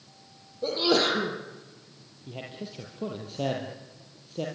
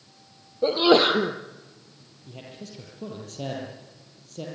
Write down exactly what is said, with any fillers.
He had kissed her foot and said, said,